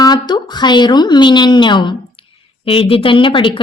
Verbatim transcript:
ഖൈറും മിനന്നൗം. എഴുതി തന്നെ പഠിക്കണം.